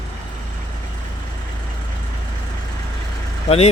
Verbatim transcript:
ตอนนี้